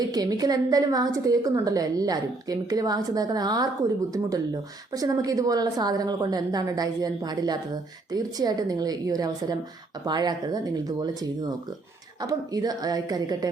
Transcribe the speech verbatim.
ഈ കെമിക്കൽ എന്തായാലും വാങ്ങിച്ച് തേക്കുന്നുണ്ടല്ലോ എല്ലാവരും. കെമിക്കൽ വാങ്ങിച്ച് തേക്കാൻ ആർക്കും ഒരു ബുദ്ധിമുട്ടില്ലല്ലോ. പക്ഷെ നമുക്ക് ഇതുപോലുള്ള സാധനങ്ങൾ കൊണ്ട് എന്താണ് ഡൈ ചെയ്യാൻ പാടില്ലാത്തത്? തീർച്ചയായിട്ടും നിങ്ങൾ ഈ ഒരു അവസരം പാഴാക്കരുത്. നിങ്ങൾ ഇതുപോലെ ചെയ്തു നോക്കുക. അപ്പം ഇത് കരിക്കട്ട